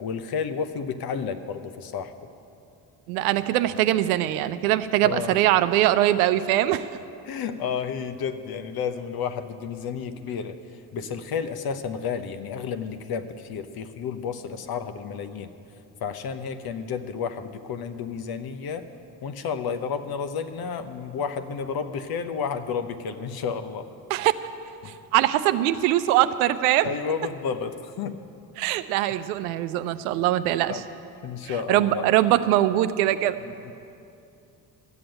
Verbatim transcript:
والخال الوفي وبيتعلق برضه في صاحبه. لا انا كده محتاجه ميزانيه، انا كده محتاجه ابقى اه ساريه عربيه قريب قوي، فاهم؟ اه هي جد يعني لازم الواحد بده ميزانية كبيرة. بس الخيل اساسا غالي، يعني اغلى من الكلاب بكثير، في خيول بوصل اسعارها بالملايين. فعشان هيك يعني جد الواحد بده يكون عنده ميزانية. وان شاء الله اذا ربنا رزقنا واحد منا بربي خيل وواحد بربي كلب ان شاء الله. على حسب مين فلوسه اكتر، فاهم؟ ايوه بالضبط. لا هيرزقنا هيرزقنا ان شاء الله، ما تقلقش. ان شاء رب الله. ربك موجود كده كده.